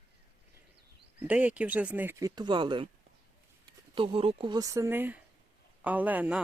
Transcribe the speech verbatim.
Деякі вже з них квітували того року восени, але на